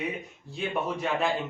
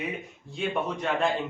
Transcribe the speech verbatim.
ये बहुत ज्यादा